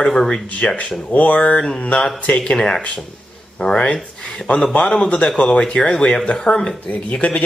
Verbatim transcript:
of a rejection or not taking action. All right. On the bottom of the deck all the way to your end, we have the Hermit. You could be